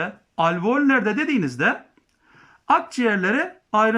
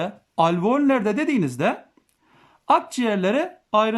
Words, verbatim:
alveollerde dediğinizde akciğerleri ayrı